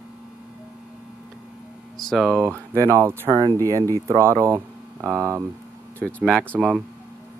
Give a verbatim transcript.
So then I'll turn the N D throttle um, to its maximum,